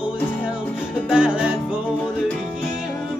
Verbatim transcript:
always held a ballad for the year.